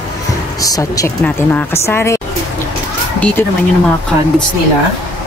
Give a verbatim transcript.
So, check natin mga kasari. Dito naman yung mga canned goods nila.